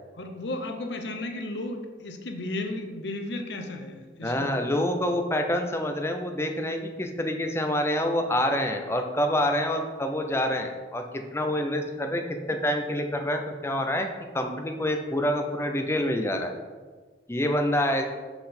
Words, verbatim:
और वो आपको पहचानना है कि लोग इसके बिहेवियर कैसा है। हाँ, लोगों का वो पैटर्न समझ रहे हैं, वो देख रहे हैं कि किस तरीके से हमारे यहाँ वो आ रहे हैं और कब आ रहे हैं और कब वो जा रहे हैं और कितना वो इन्वेस्ट कर रहे हैं, कितने टाइम के लिए कर रहे हैं। तो क्या हो रहा है कि कंपनी को एक पूरा का पूरा डिटेल मिल जा रहा है कि ये बंदा है